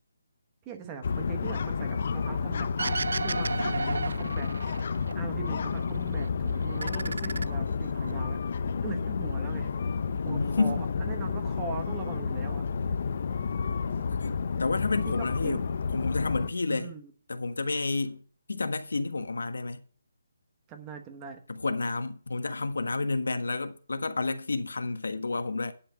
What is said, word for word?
พี่อยากจะใส่แบบกางเกงที่แบบมันใส่กับรองเท้าคอมแบทคือแบบรองเท้าคอมแบทอ่าเราที่มีรองเท้าคอมแบทมีไม่ต้องเป็นเส้นยาวตีขายาวแล้วก็เหลือแค่หัวแล้วไงหัวคอแล้วแน่นอนว่าคอต้องระวังอยู่แล้วอ่ะแต่ว่าถ้าเป็นผมนะพี่ผมจะทำเหมือนพี่เลยแต่ผมจะไม่พี่จำแบ็กซีนที่ผมเอามาได้ไหมจำได้จำได้กับขวดน้ำผมจะทำขวดน้ำเป็นเดินแบนแล้วก็แล้วก็เอาแล็กซีนพันใส่ตัวผมด้วย